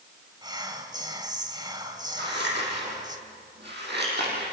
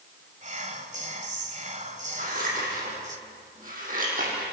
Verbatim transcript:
Helter Skelter.